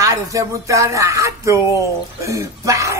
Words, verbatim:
Harus sebutan aduh.